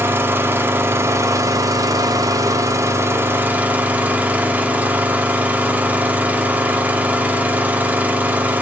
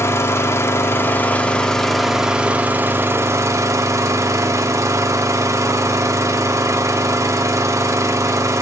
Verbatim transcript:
(no speech)